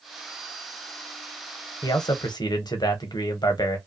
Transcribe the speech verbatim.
He also proceeded to that degree of barbarity